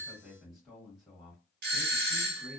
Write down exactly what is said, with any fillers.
because they've been stolen so often. Here's a few great